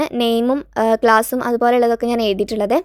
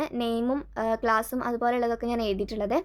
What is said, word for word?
നെയിമും ക്ലാസ്സും അതുപോലെയുള്ളതൊക്കെ ഞാൻ എഴുതിയിട്ടുള്ളത്.